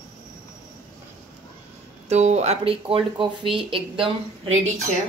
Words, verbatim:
તો આપણી cold coffee એકદમ રેડી છે.